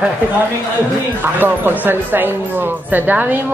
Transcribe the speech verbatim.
Ako, pagsalitain mo, sa dami mo